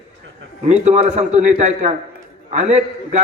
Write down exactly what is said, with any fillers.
मी तुम्हाला सांगतो नीट ऐका, अनेक